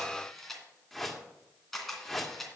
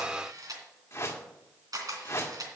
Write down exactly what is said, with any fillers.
(no speech)